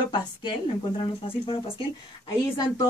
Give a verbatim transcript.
Pascal, lo encuentran más fácil, Faro Pascal. Ahí están todos